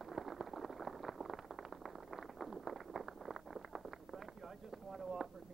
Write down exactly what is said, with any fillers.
Thank you. I just want to offer